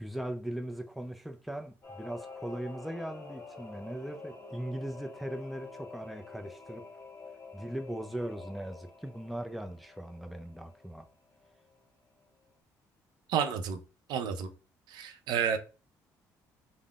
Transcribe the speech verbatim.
güzel dilimizi konuşurken biraz kolayımıza geldiği için mi nedir? İngilizce terimleri çok araya karıştırıp dili bozuyoruz ne yazık ki. Bunlar geldi şu anda benim de aklıma. Anladım, anladım. Ee,